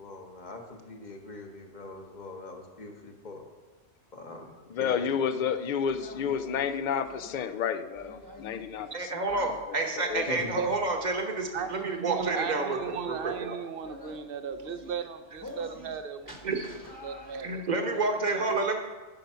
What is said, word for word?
Well, I completely agree with you, Vel, as well. That was beautifully put. But, um, Vel, you was uh, you was you was ninety-nine percent right, Vel. ninety-nine percent. Hey, hold on. Hey, hey, hey, hold on, Jay. Let me just let me walk Jay down with you. I didn't even want to bring that up. Just let him, just let him have that. Let me walk Jay. Hold on. Let me